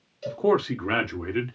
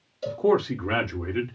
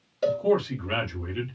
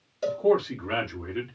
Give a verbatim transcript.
Of course he graduated